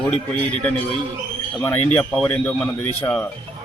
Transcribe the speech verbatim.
ఓడిపోయి రిటర్న్ అయిపోయి మన ఇండియా పవర్ ఏందో మన దేశ